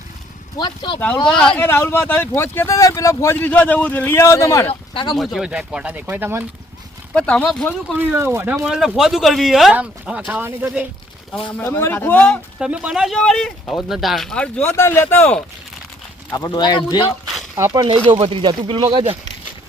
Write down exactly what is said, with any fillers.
ફોજ છો રાહુલબા એ રાહુલબા તમે ફોજ કેતા હતા પેલા ફોજ રીજો જવું છે લઈ આવો તમારે કાકા હું જો જાય કોટા દેખાય તમને પણ તમારે ફોજું કરવી વડા મળે ફોજું કરવી હે હવે ખાવાની તો દે તમે વળી ખો તમે બનાવજો વળી આવો જ ન તાણ આ જો તાર લેતા હો આપણે ડોયા જે આપણે નહીં જવું ભત્રીજા તું પેલું મગા જા